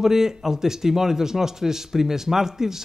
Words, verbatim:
Sobre el testimoni dels nostres primers màrtirs